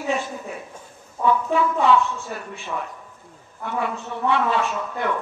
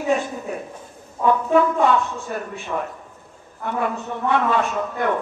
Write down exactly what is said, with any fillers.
দেশটিতে অত্যন্ত আফসোসের বিষয় আমরা মুসলমান হওয়া সত্ত্বেও